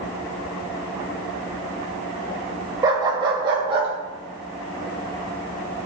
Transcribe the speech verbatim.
(no speech)